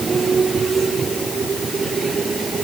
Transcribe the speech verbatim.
(no speech)